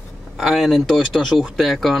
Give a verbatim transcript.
äänentoiston suhteenkaan